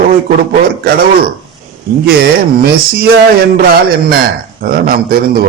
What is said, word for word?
கொடுப்பவர் கடவுள். இங்கே மெசியா என்றால் என்ன, அதான் நாம் தெரிந்து கொள்ள